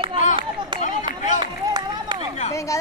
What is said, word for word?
Venga.